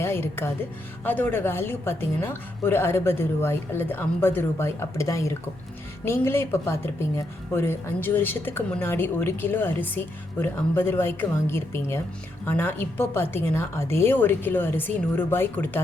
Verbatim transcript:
இருக்காது. அதோட வேல்யூ பார்த்திங்கன்னா ஒரு அறுபது ரூபாய் அல்லது ஐம்பது ரூபாய் அப்படி தான் இருக்கும். நீங்களே இப்போ பார்த்துருப்பீங்க, ஒரு அஞ்சு வருஷத்துக்கு முன்னாடி ஒரு கிலோ அரிசி ஒரு ஐம்பது ரூபாய்க்கு வாங்கியிருப்பீங்க. ஆனால் இப்போ பார்த்தீங்கன்னா அதே ஒரு கிலோ அரிசி நூறு ரூபாய் கொடுத்தா